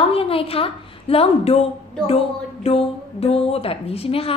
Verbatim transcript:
ร้องยังไงคะร้องโดโดโดโดแบบนี้ใช่ไหมคะ